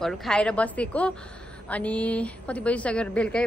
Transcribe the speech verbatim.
खाएर बसेको अनि कति बजिसक्यो बेलुकै